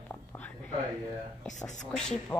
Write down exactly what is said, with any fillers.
It's a squishy ball.